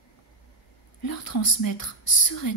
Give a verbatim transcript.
leur transmettre sereinement